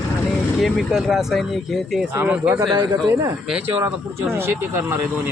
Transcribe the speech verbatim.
आणि केमिकल रासायनिक हे ते सगळं धोकादायकच आहे ना. ह्याच्यावर आता पुढच्या वर्षी शेती करणार आहे दोन्ही